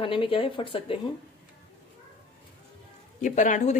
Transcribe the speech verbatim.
खाने में क्या है फट सकते हैं। ये पराठों